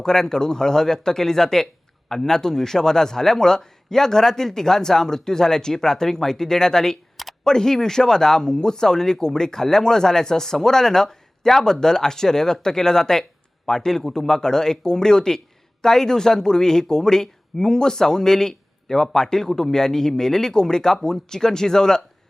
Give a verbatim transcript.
गावकऱ्यांकडून हळहळ व्यक्त केली जाते। अन्नातून विषबाधा झाल्यामुळे या घरातील तिघांचा मृत्यू झाल्याची प्राथमिक माहिती देण्यात आली, पण ही विषबाधा मुंगूस चावलेली कोंबडी खाल्ल्यामुळे झाल्याचं समोर आल्यानं त्याबद्दल आश्चर्य व्यक्त केलं जात आहे। पाटील कुटुंबाकडे एक कोंबडी होती। काही दिवसांपूर्वी ही कोंबडी मुंगूस चावून मेली, तेव्हा पाटील कुटुंबियांनी ही मेलेली कोंबडी कापून चिकन शिजवलं।